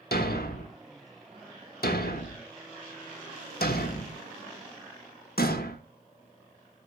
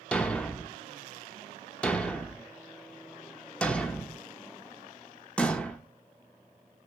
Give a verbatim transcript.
(no speech)